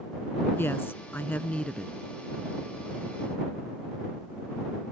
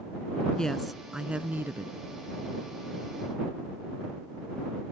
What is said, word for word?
Yes, I have need of it.